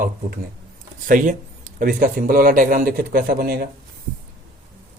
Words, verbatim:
Output में। सही है। अब इसका सिंपल वाला डायग्राम देखें तो कैसा बनेगा,